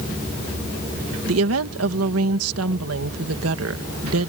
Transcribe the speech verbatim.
The event of Lorraine stumbling through the gutter, dead